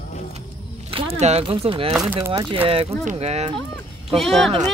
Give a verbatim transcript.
Chờ con sủng cái lên thường quá chị con sủng cái con con